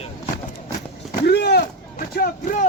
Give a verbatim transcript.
Bırak! Kaçak bırak!